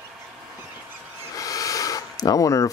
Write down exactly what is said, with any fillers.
I'm wondering if